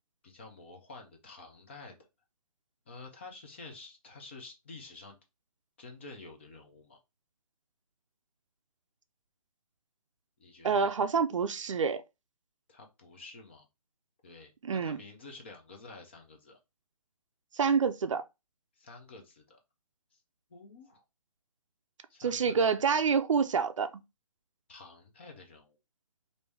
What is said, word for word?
比较魔幻的唐代的，呃，他是现实，他是历史上真正有的人物吗？你觉得呃，好像不是诶。他不是吗？对，那他嗯，名字是两个字还是三个字？三个字的，三个字的。哦，就是一个三个字，家喻户晓的。唐代的人物。